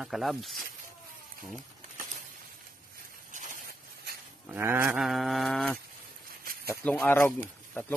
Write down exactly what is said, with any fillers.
kalabs. Oh. Mga tatlong araw, tatlong